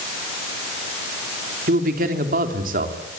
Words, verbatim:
He would be getting above himself.